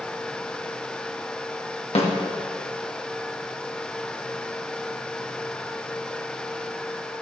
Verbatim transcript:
(no speech)